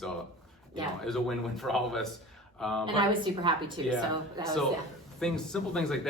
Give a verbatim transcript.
So, you yeah. know, it was a win-win for all of us. Um, and but, I was super happy too. Yeah. So, that was, so yeah. things, simple things like that.